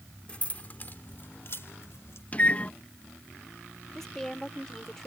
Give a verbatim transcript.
This preamble contains a